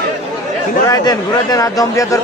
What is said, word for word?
ঘুরাই দেন ঘুরাই দেন আর দম দিয়ে